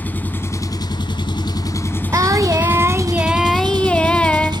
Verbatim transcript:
Oh yeah, yeah, yeah.